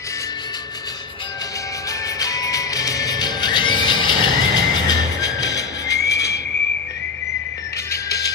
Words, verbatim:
(no speech)